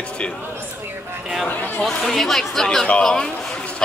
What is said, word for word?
Six two. Damn, the whole thing. He like flipped the phone.